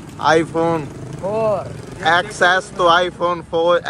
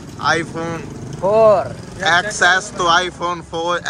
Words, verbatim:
iPhone four x S तो iPhone four